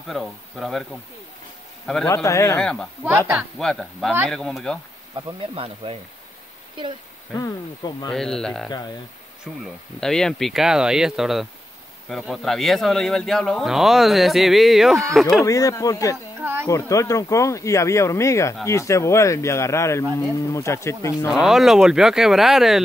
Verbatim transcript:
Pero, pero a ver cómo. A ver, guata eran. eran va. Guata. Guata. Va, guata. Mira cómo me quedó. Va por mi hermano, fue. Quiero ver. ¿Eh? Mm, cómo pica, eh. Chulo. Está bien picado ahí esto, ¿verdad? Pero por travieso se lo lleva el diablo a uno. No, sí, sí vi yo. Yo vi de porque cortó el troncón y había hormigas. Ajá. Y se vuelve a agarrar el muchachito ignorante. No, lo volvió a quebrar el